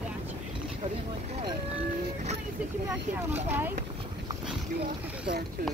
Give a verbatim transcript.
Cutting like that. I'm going to sit you back down, okay?